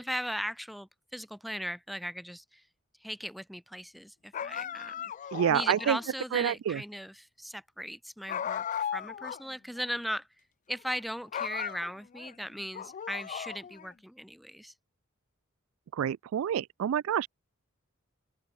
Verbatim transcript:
If I have an actual physical planner, I feel like I could just take it with me places if I um, Yeah, need I it. But think that's a also, great then it idea. kind of separates my work from my personal life because then I'm not. If I don't carry it around with me, that means I shouldn't be working anyways. Great point. Oh my gosh.